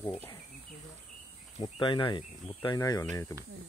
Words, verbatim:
こうもったいないもったいないよねと思って。